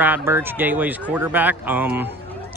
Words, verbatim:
Brad Birch, Gateway's quarterback. Um,